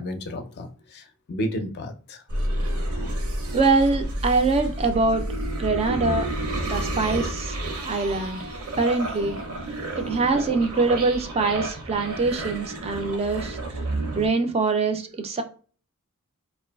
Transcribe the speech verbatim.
adventure of the beaten path. Well, I read about Grenada, the Spice Island. Currently, it has incredible spice plantations and lush rainforest. It's